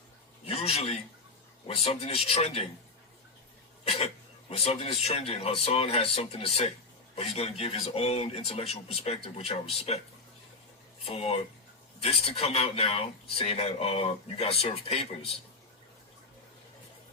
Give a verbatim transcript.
Usually, when something is trending, when something is trending, Hassan has something to say, but he's going to give his own intellectual perspective, which I respect. For this to come out now, saying that uh, you guys serve papers,